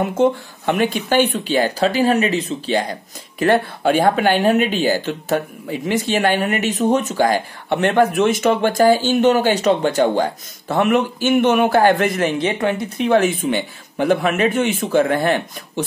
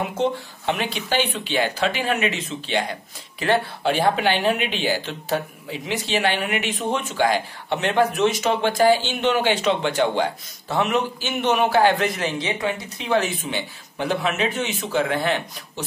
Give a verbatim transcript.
हमको हमने कितना इशू किया है, थर्टीन हंड्रेड इशू किया है, क्लियर। और यहाँ पे नाइन हंड्रेड ही है, तो इट मीन्स कि ये नाइन हंड्रेड इशू हो चुका है। अब मेरे पास जो स्टॉक बचा है, इन दोनों का स्टॉक बचा हुआ है, तो हम लोग इन दोनों का एवरेज लेंगे ट्वेंटी थ्री वाले इशू में, मतलब हंड्रेड जो इशू कर रहे हैं उस